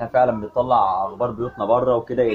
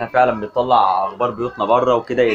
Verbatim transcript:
فعلا بيطلع اخبار بيوتنا بره وكده.